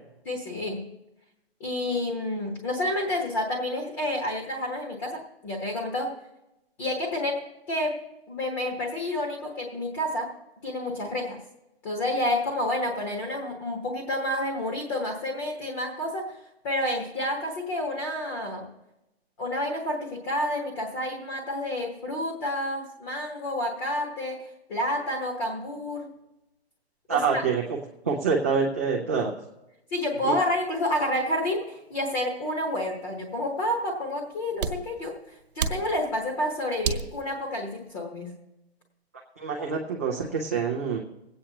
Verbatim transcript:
Sí, sí. Y mm, no solamente eso, o sea, también es, eh, hay otras armas en mi casa, ya te había comentado, y hay que tener que, me, me parece irónico que mi casa tiene muchas rejas. Entonces ya es como, bueno, poner una- un poquito más de murito, más cemento y más cosas, pero es ya casi que una, una vaina fortificada. En mi casa hay matas de frutas, mango, aguacate, plátano, cambur. O Ajá, sea, tiene com- completamente de todas. sí, yo puedo Y, agarrar, incluso agarrar el jardín y hacer una huerta. Yo pongo papa, pongo aquí, no sé qué. Yo, yo tengo el espacio para sobrevivir un apocalipsis zombies. imagínate entonces que sean